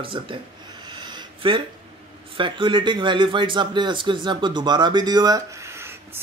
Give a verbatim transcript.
कर सकते हैं। फिर फैक्यूलेटिंग वैल्यूफाइड्स आपने आपको दोबारा भी दिया हुआ है,